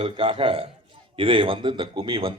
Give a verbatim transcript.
அதுக்காக இதை வந்து இந்த கும்மி வந்து